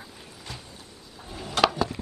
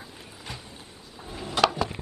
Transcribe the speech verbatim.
(no speech)